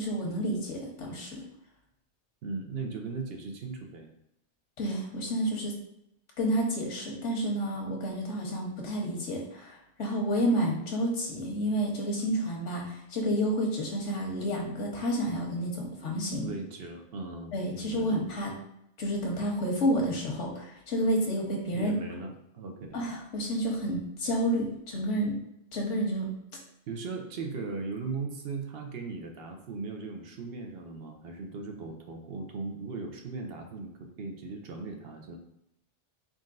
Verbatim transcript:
是我能理解，倒是。嗯，那你就跟他解释清楚呗。对，我现在就是跟他解释，但是呢，我感觉他好像不太理解，然后我也蛮着急，因为这个新船吧，这个优惠只剩下两个他想要的那种房型。位置，嗯，对，其实我明白。很怕，就是等他回复我的时候，这个位子又被别人，也没了，OK。哎呀，我现在就很焦虑，整个人整个人就，比如说这个邮轮公司，他给你的答复没有这种书面上的吗？还是都是沟通沟通？如果有书面答复，你可不可以直接转给他就？